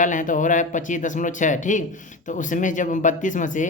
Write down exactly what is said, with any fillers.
लें तो हो रहा है पच्चीस दशमलव छः, ठीक। तो उसमें जब बत्तीस में से